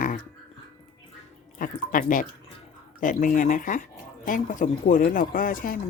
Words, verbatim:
ตากตากแดดแดดเป็นไงนะคะแป้งผสมกลัวแล้วเราก็แช่น้